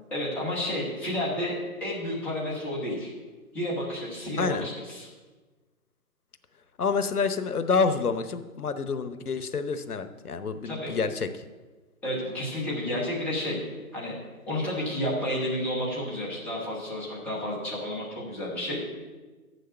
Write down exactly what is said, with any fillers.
Evet ama şey, finalde en büyük parametre o değil. Yine bakış açısı, yine Aynen. bakış açısı. Ama mesela işte daha huzurlu olmak için maddi durumunu geliştirebilirsin, evet. Yani bu bir, bir gerçek. Evet, kesinlikle bir gerçek. Bir de şey, hani onu tabii ki yapma eyleminde olmak çok güzel bir şey. Daha fazla çalışmak, daha fazla çabalamak çok güzel bir şey.